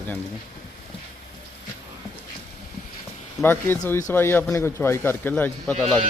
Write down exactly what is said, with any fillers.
ਜਾਂਦੀਆਂ। ਬਾਕੀ ਸੂਈ ਸਵਾਈ ਆਪਣੀ ਕੋਈ ਚੁਆਈ ਕਰਕੇ ਲੈ ਪਤਾ ਲੱਗ